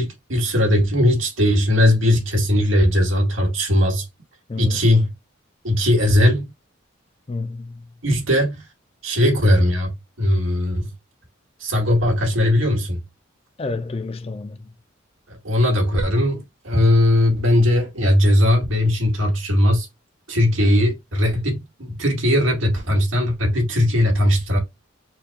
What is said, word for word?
İlk sıradaki hiç değişilmez. Bir, kesinlikle ceza tartışılmaz. Hı. İki, iki ezel. Hı. Üç de şey koyarım ya. Hmm, Sagopa Kajmer'i biliyor musun? Evet, duymuştum onu. Ona da koyarım. Ee, bence ya ceza benim için tartışılmaz. Türkiye'yi rapi, Türkiye'yi raple tanıştıran, rapi Türkiye ile tanıştıran